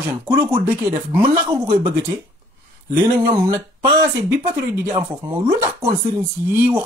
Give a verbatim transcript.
ku la ko dëkkee def mën naka nga koy bëggatee léegi nag ñoom nag pensée bi patriote di di am foofu mooy lu tax kon sëriñ si yi wax